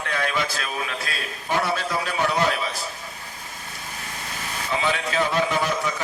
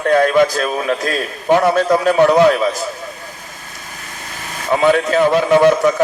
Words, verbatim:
આવ્યા છે એવું નથી, પણ અમે તમને મળવા આવ્યા છે. અમારે ત્યાં અવારનવાર પ્રકાર